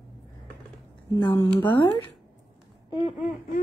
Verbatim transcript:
Number